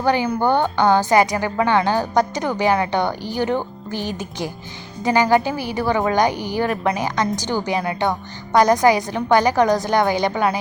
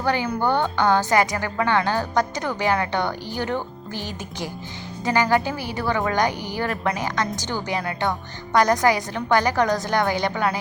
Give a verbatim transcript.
പറയുമ്പോൾ സാറ്റിൻ റിബണാണ്. പത്ത് രൂപയാണ് കേട്ടോ ഈ ഒരു വീതിക്ക്. ഇതിനെക്കാട്ടും വീതി കുറവുള്ള ഈ റിബണ് അഞ്ച് രൂപയാണ് കേട്ടോ. പല സൈസിലും പല കളേഴ്സിലും അവൈലബിൾ ആണ്.